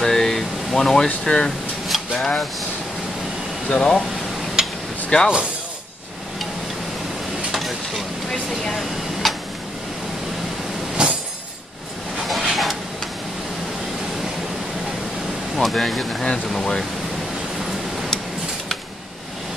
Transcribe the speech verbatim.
A one oyster, bass. Is that all? And scallop. Excellent. Where's the uh... Come on, Dan, getting the hands in the way.